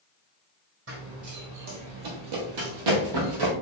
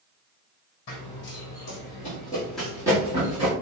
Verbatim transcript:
(no speech)